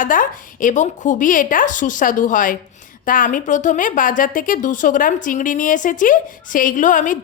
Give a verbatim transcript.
আদা এবং খুবই এটা সুস্বাদু হয়। তা আমি প্রথমে বাজার থেকে দুশো গ্রাম চিংড়ি নিয়ে এসেছি, সেইগুলো আমি